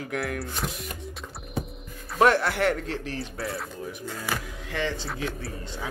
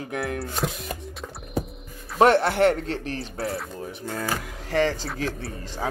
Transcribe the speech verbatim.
games. But I had to get these bad boys, man. Had to get these. I